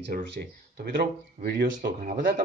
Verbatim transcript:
જરૂર છે. તો મિત્રો વિડીયોઝ તો ઘણા બધા